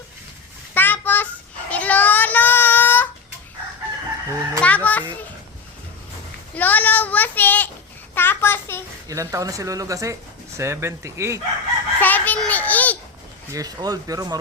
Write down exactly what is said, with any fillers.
Tapos, si Lolo. Lolo Tapos, Gasi. Lolo Gasi. Tapos, si... Ilang taon na si Lolo Gasi? seventy-eight. seventy-eight. Years old, pero marunong.